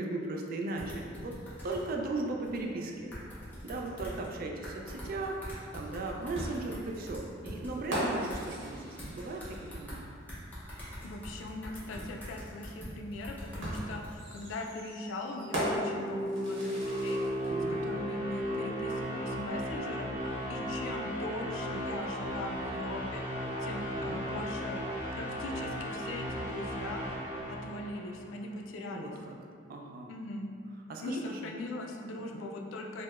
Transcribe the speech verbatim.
просто иначе. Вот только дружба по переписке. Да, вы только общаетесь в соцсетях, там, да, в мессенджерах и все. И, но при этом вы чувствуете, бывает такие? Вообще у меня, кстати, опять плохие примеры, потому что когда я переезжала, у меня очень много людей, с которыми мы переписывались в мессенджерах, и чем дольше я жила в Европе, тем больше практически все эти друзья отвалились, они потерялись. Ага. Угу. А скажи, сохранилась дружба вот только